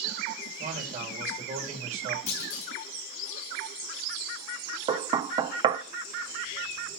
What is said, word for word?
Monica was devoting herself